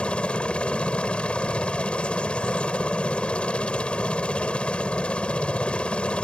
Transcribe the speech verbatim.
(no speech)